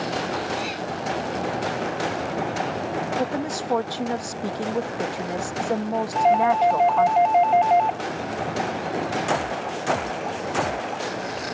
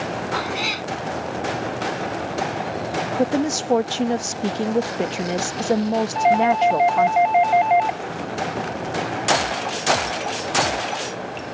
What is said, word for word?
But the misfortune of speaking with bitterness is a most natural consequence.